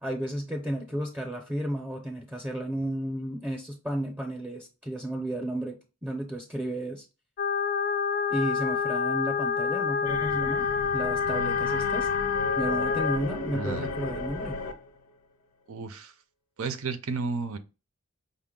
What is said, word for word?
Hay veces que tener que buscar la firma o tener que hacerla en un, en estos pane- paneles que ya se me olvida el nombre, donde tú escribes y se muestra en la pantalla, no me acuerdo cómo se llama, las tabletas estas. Mi hermana tenía una, ¿me puedes Ajá. recordar el nombre? Uf, ¿puedes creer que no?